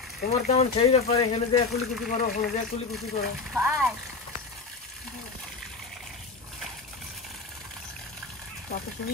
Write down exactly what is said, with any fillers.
তোমার তেমন সেই ব্যাপারে এখানে যে কুলিকুচি করো ওখানে যে কুলিকুচি করো